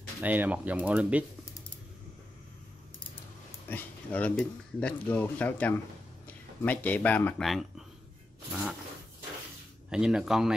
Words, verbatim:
Đây là một dòng Olympic đây, Olympic Let's Go sáu trăm, máy chạy ba mặt nặng đó. Hình như là con này